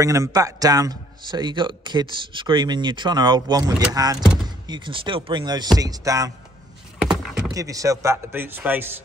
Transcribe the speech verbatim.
bringing them back down. So you got kids screaming, you're trying to hold one with your hand. You can still bring those seats down, give yourself back the boot space.